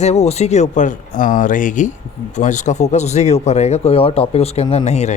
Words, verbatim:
है वो उसी के ऊपर रहेगी, जिसका फोकस उसी के ऊपर रहेगा, कोई और टॉपिक उसके अंदर नहीं रहेगा।